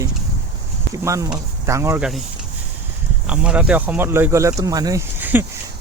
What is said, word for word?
কিমান ডাঙৰ গাড়ী আমাৰ ইয়াতে অসমত লৈ গ'লেতো মানুহে